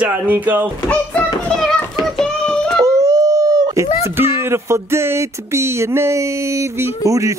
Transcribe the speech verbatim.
Done, Nico. It's a beautiful day. Ooh, it's a beautiful day to be a Navy. Who do you